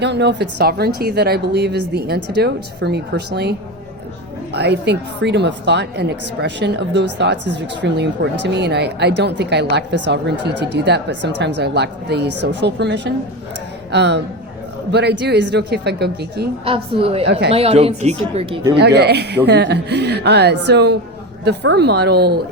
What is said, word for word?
I don't know if it's sovereignty that I believe is the antidote for me personally. I think freedom of thought and expression of those thoughts is extremely important to me, and I, I don't think I lack the sovereignty to do that, but sometimes I lack the social permission. Um, what I do, is it okay if I go geeky? Absolutely. Okay. My audience is super geeky. Here we okay. go. Go geeky. uh, so the firm model